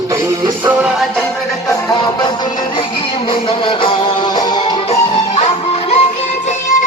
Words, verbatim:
(no speech)